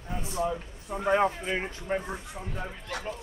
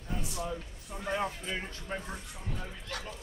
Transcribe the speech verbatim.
So Sunday afternoon, it's Remembrance Sunday. We've got lots